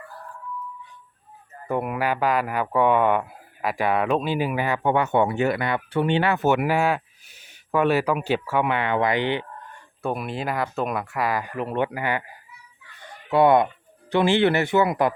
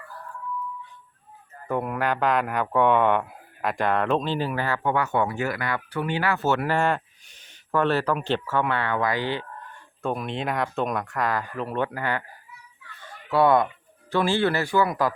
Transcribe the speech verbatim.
ตรงหน้าบ้านนะครับก็อาจจะรกนิดนึงนะครับเพราะว่าของเยอะนะครับช่วงนี้หน้าฝนนะฮะก็เลยต้องเก็บเข้ามาไว้ตรงนี้นะครับตรงหลังคาลงรถนะฮะก็ช่วงนี้อยู่ในช่วงต่อ